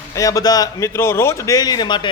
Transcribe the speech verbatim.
અહીંયા બધા મિત્રો રોજ ડેઈલીને માટે